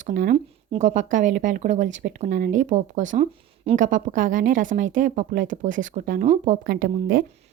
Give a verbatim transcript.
చేసుకున్నాను. ఇంకో పక్క వెల్లిపాయలు కూడా ఒలిచి పెట్టుకున్నానండి పోపు కోసం. ఇంకా పప్పు కాగానే రసం అయితే పప్పులో అయితే పోసేసుకుంటాను పోపు కంటే ముందే.